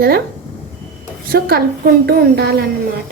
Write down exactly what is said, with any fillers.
కదా. సో కలుపుకుంటూ ఉండాలన్నమాట.